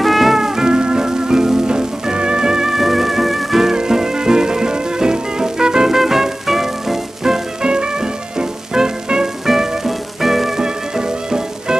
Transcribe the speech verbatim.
(no speech)